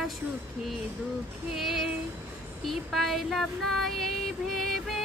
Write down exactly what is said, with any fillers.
সুখে দুঃখে কি পাইলাম না এই ভেবে